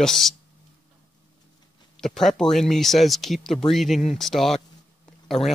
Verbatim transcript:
Just the prepper in me says keep the breeding stock